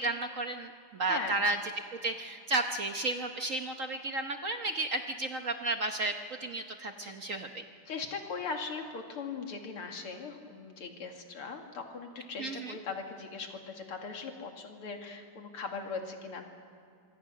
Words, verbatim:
রান্না করেন বা হ্যাঁ। তারা যেটা খেতে চাচ্ছে সেইভাবে সেই মোতাবেকই রান্না করেন নাকি আরকি যেভাবে আপনার বাসায় প্রতিনিয়ত খাচ্ছেন সেভাবে? চেষ্টা করি আসলে প্রথম যেদিন আসে উম যে গেস্টরা তখন একটু হুম, চেষ্টা হুম। করি তাদেরকে জিজ্ঞেস করতে যে তাদের আসলে পছন্দের কোনো খাবার রয়েছে কিনা।